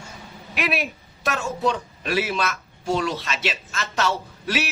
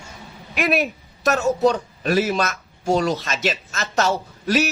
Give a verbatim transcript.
Ini terukur lima puluh hajet atau